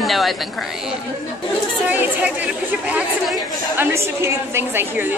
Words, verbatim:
No, I've been crying. Sorry, I tagged her to picture by accident. I'm just repeating the things I hear.